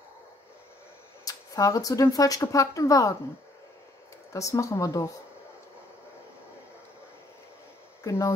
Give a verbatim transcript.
Fahre zu dem falsch geparkten Wagen. Das machen wir doch. Genau